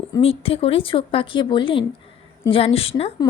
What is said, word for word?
মিথ্যে করে চোখ পাকিয়ে বললেন, জানিস না